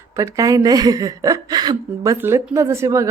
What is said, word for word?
पण काही नाही बसलेत ना जसे मग